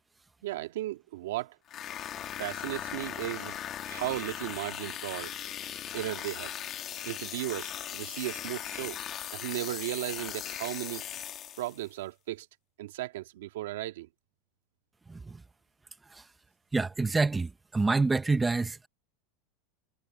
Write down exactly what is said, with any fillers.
Yeah, I think what fascinates me is how little margin for error they have. As the viewers, we see a smooth show and never realizing that how many problems are fixed in seconds before arriving. Yeah, exactly. A mic battery dies